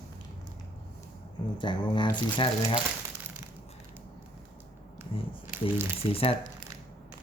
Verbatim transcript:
จากโรงงาน ซี แซด เลยครับนี่ ซี แซด